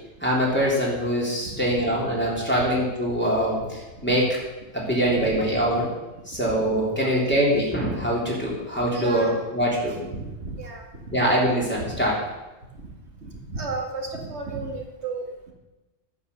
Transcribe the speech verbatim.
I'm a person who is staying around and I'm struggling to uh, make a biryani by my own. So can you guide me how to do, how to do or what to do? Yeah, I will listen. Start. Uh, first of all, you need to